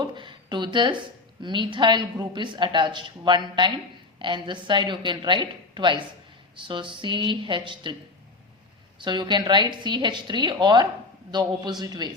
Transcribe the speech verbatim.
To this methyl group is attached one time and this side you can write twice. So C H three. So you can write C H three or the opposite ways.